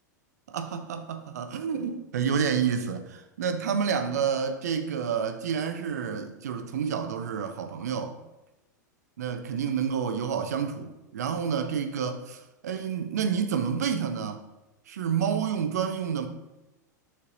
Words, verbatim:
有点意思。那他们两个这个既然是就是从小都是好朋友，那肯定能够友好相处。然后呢，这个，哎，那你怎么喂它呢？是猫用专用的